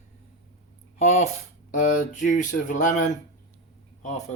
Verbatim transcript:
half a juice of lemon, half a